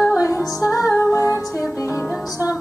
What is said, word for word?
I wish I were to be in some